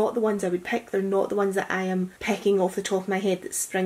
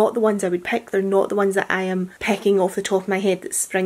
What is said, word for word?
not the ones I would pick, they're not the ones that I am picking off the top of my head that spring